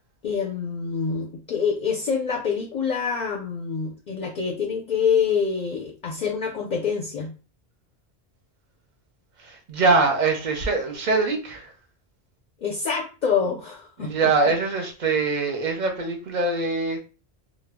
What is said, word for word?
em, que es en la película mm, en la que tienen que hacer una competencia. Ya, este, Ce- Cedric. Exacto. Ya, esa es este, es la película de,